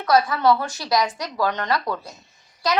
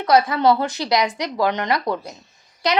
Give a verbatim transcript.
কথা মহর্ষি ব্যাসদেব বর্ণনা করবেন। কেন